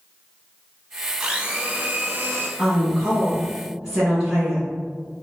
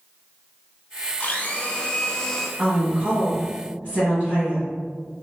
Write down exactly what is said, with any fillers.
A un call se n'enreia.